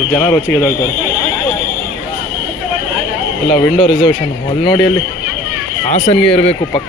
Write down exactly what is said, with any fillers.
ಜನ ರುಚಿಗೆ ಹೇಳ್ತಾರೆ ಎಲ್ಲ ವಿಂಡೋ ರಿಸರ್ವೇಷನ್. ಅಲ್ಲಿ ನೋಡಿ, ಅಲ್ಲಿ ಹಾಸನಿಗೆ ಇರಬೇಕು ಪಕ್ಕ.